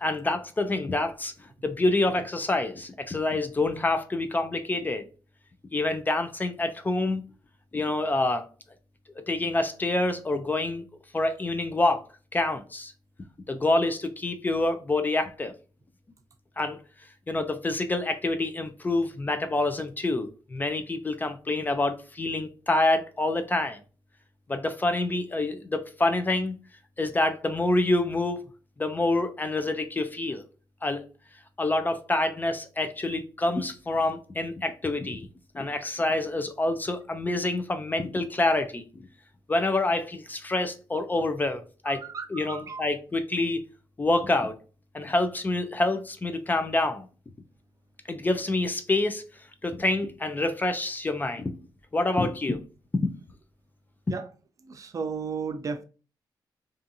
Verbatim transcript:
And that's the thing, that's the beauty of exercise. Exercise don't have to be complicated. Even dancing at home, you know uh, taking a stairs or going for an evening walk counts. The goal is to keep your body active. And you know the physical activity improve metabolism too. Many people complain about feeling tired all the time, but the funny be uh, the funny thing is that the more you move, the more energetic you feel. a, a lot of tiredness actually comes from inactivity, and exercise is also amazing for mental clarity. Whenever I feel stressed or overwhelmed, i you know I quickly work out, and helps me helps me to calm down. It gives me space to think and refresh your mind. What about you? Yeah. So def-